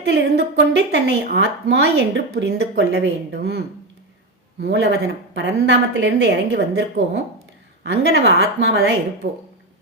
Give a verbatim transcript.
இருந்து கொண்டே தன்னை ஆத்மா என்று புரிந்து கொள்ள வேண்டும். மூலவதனம் பரந்தாமத்திலிருந்து இறங்கி வந்திருக்கோம். அங்கே நம்ம ஆத்மாவாக தான் இருப்போம்.